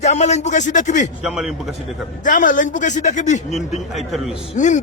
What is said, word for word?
jàmm lañ bëgg si dëkk bi. jàmm lañ bëgg si dëkk bi. jàmm lañ bëgg si dëkk bi. ñun duñ ay terroriste. ñun